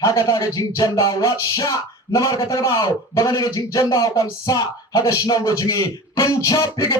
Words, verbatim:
Hakataga Jingjanda Watsha, Namarkatabao, Baganaga Jingjanda Kamsa, Hadashnam Rujmi, Punjab.